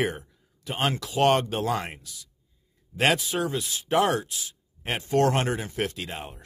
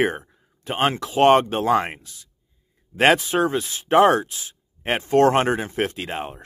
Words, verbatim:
to unclog the lines. That service starts at four hundred fifty dollars.